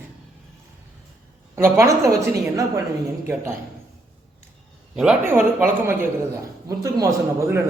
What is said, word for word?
அந்த பணத்தை வச்சு நீங்கள் என்ன பண்ணுவீங்கன்னு கேட்டாங்க. எல்லாத்தையும் வரு வழக்கமாக கேட்குறது தான். முத்துக்குமார் சொன்ன பதில்